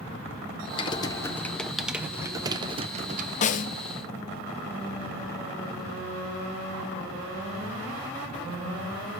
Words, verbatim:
(no speech)